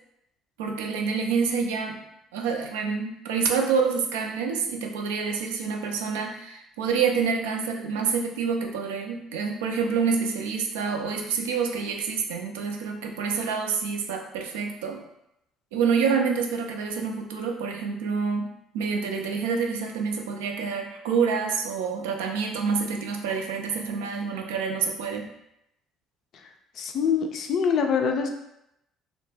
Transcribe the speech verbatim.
porque la inteligencia ya, o sea, revisar todos los escáneres y te podría decir si una persona podría tener cáncer más efectivo que, podría, que por ejemplo un especialista o dispositivos que ya existen. Entonces creo que por ese lado sí está perfecto. Y bueno, yo realmente espero que tal vez en un futuro, por ejemplo, mediante la inteligencia artificial también se podría crear curas o tratamientos más efectivos para diferentes enfermedades, bueno, que ahora no se puede. Sí, sí, la verdad es